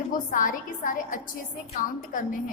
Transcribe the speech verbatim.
वो सारे के सारे अच्छे से काउंट करने हैं।